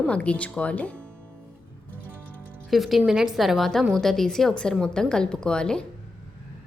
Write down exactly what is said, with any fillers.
మగ్గించుకోవాలి. Fifteen minutes తర్వాత మూత తీసి ఒకసారి మొత్తం కలుపుకోవాలి.